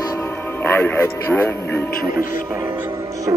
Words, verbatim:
I have drawn you to this spot.